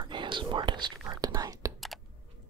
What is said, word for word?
A S M R artist for tonight.